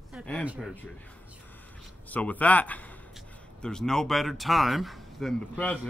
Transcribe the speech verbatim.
and a pear, and a pear tree. So with that, there's no better time than the present